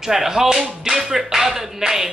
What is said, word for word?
Tried a whole different other name.